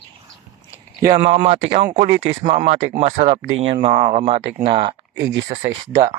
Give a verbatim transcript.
Yan mga kamatik, ang kulitis mga kamatik, masarap din yan mga kamatik na igisa sa isda.